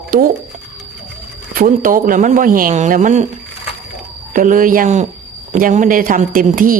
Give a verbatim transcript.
ตุฝนตกแล้วมันบ่แห้งแล้วมันก็เลยยังยังไม่ได้ทำเต็มที่